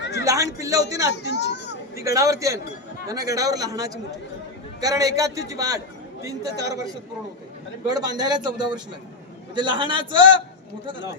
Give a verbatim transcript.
जी लहान पिल्लं होती ना हत्तींची ती गडावरती आली, त्यांना गडावर लहानाची मोठी, कारण एका हत्तीची वाढ तीन ते चार वर्षात पूर्ण होते, गड बांधायला चौदा वर्ष लागली, म्हणजे लहानाचं मोठं